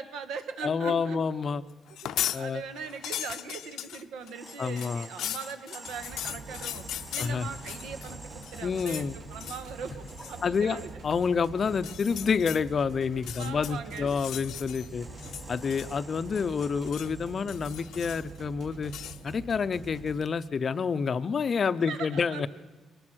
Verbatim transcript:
ஆமா ஆமா ஆமா அது வேணா எனக்கு அங்கேயே திருப்பி திருப்பி வந்துருச்சு. ஆமா அம்மா தான் இப்படி சொல்றாங்கன்னா கணக்கா இருக்கும். இல்லம்மா கையிலேயே பணத்தை கொடுத்துரு பணமா வரும். அது அவங்களுக்கு அப்பதான் அந்த திருப்தி கிடைக்கும். அத இன்னைக்கு ஆமாங்க. சம்பாதிச்சுட்டோம் அப்படின்னு சொல்லிட்டு. அது அது வந்து ஒரு ஒரு விதமான நம்பிக்கையா இருக்கும்போது, கடைக்காரங்க கேட்கிறதெல்லாம் சரி. ஆனா உங்க அம்மா ஏன் அப்படி கேட்டாங்க?